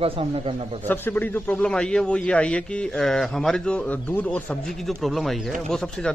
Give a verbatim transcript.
का सामना करना पड़ रहा है। सबसे बड़ी जो प्रॉब्लम आई है वो ये आई है कि आ, हमारे जो दूध और सब्जी की जो प्रॉब्लम आई है वो सबसे ज्यादा